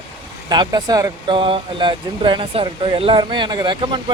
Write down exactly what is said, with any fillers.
டாக்டர்ஸாக இருக்கட்டும் இல்லை ஜிம் ட்ரைனர்ஸாக இருக்கட்டும் எல்லாருமே எனக்கு ரெக்கமெண்ட்